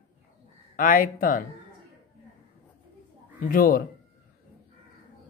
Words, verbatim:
आयतन, जोर,